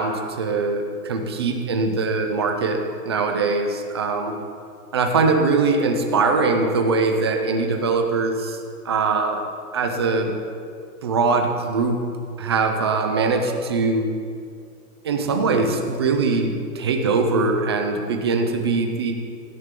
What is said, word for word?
to compete in the market nowadays. Um, and I find it really inspiring the way that indie developers, uh, as a broad group, have uh, managed to, in some ways, really take over and begin to be the